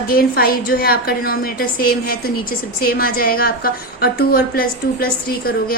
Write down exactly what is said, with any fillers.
again five जो है आपका डिनोमिनेटर सेम है तो नीचे सब सेम आ जाएगा आपका, और टू और प्लस टू प्लस थ्री करोगे